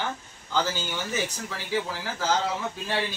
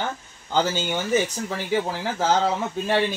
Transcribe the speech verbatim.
அதை நீங்கள் வந்து எக்ஸ்டெண்ட் பண்ணிகிட்டே போனீங்கன்னா தாராளமாக பின்னாடி